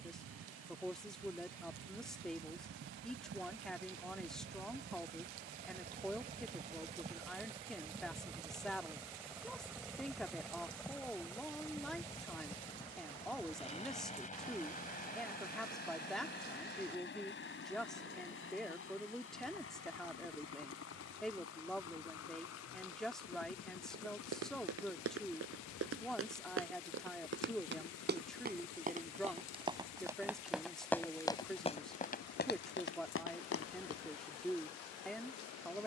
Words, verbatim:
purpose, the horses were led up from the stables, each one having on a strong halter and a coiled picket rope with an iron pin fastened to the saddle. Just think of it, a whole long lifetime, and always a mystery too, and perhaps by that time it will be just and fair for the lieutenants to have everything. They looked lovely when baked, and just right, and smelled so good too. Once I had to tie up two of them to a tree for getting drunk. Their friends came and stole away the prisoners, which was what I intended they should do, and